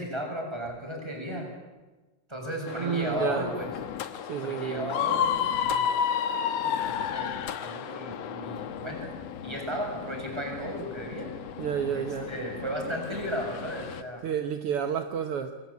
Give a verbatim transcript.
para pagar cosas que debía. Entonces, por el guiado, yeah. pues. Sí, sí. Guiado. Bueno, y ya estaba, aproveché y pagué todo lo que debía. Ya, ya, ya. Fue bastante liberador, ¿sabes? O sea, sí, liquidar las cosas.